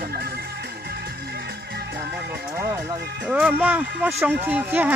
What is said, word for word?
เออมอมอชงทีเกี่ย